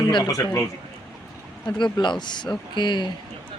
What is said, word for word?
Compulsory blouse. అదిగో blouse. Okay.